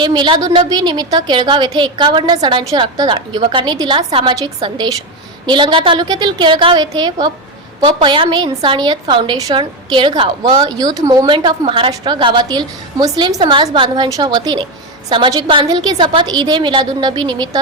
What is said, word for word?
मिलादुन्नबी निमित्त केळगाव येथे एक्कावन्न जणांचे रक्तदान युवकांनी दिला सामाजिक संदेश। निलंगा तालुक्यातील केळगाव येथे व व पयामे इन्सानियत फाउंडेशन केळगाव व यूथ मूवमेंट ऑफ महाराष्ट्र गावातील मुस्लिम समाज बांधवांच्या वतीने सामाजिक बांधिलकी जपत ईद ए मिलादुन्नबी निमित्त